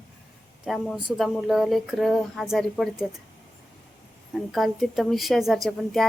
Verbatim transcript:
त्यामुळं सुद्धा मुलं लेकरं आजारी पडतात. आणि काल तिथं मी शेजारच्या पण त्या